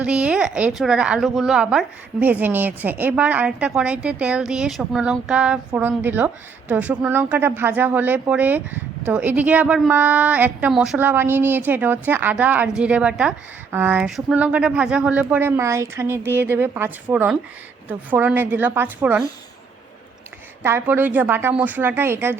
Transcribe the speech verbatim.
দিয়ে এঁচোড়ার আলুগুলো আবার ভেজে নিয়েছে। এবার আরেকটা কড়াইতে তেল দিয়ে শুকনো লঙ্কা ফোড়ন দিল। তো শুকনো লঙ্কাটা ভাজা হলে পরে তো এদিকে আবার মা একটা মশলা বানিয়ে নিয়েছে, এটা হচ্ছে আদা আর জিরে বাটা। আর শুকনো লঙ্কাটা ভাজা হলে পরে মা এখানে দিয়ে দেবে পাঁচ ফোড়ন। তো ফোড়নে দিল পাঁচ ফোড়ন, তারপরে ওই যে বাটা মশলাটা এটা